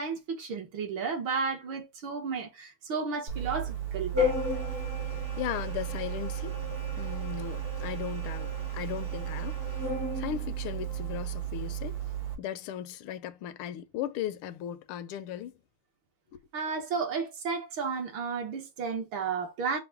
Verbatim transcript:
Science fiction thriller, but with so many, so much philosophical depth. Yeah, the Silent Sea. Mm, no, I don't have. I don't think I have. Science fiction with philosophy, you say? That sounds right up my alley. What is about uh, generally? Uh, so it sets on a distant uh, planet